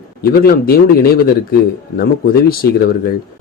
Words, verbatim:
இவர்களாம் தேவனோடு இணைவதற்கு நமக்கு உதவி செய்கிறவர்கள்.